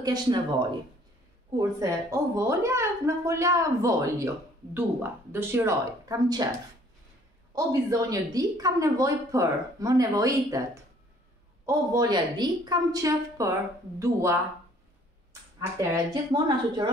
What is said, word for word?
kesh nevojë. Kurse o volja, na folja voglio, dua, dëshiroj, kam qef. O bisogno di, kam nevojë për, më nevojitet. O volja di, kam qef për, dua. Atëherë, gjithmonë na shoqëron